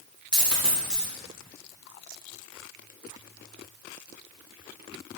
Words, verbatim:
(no speech)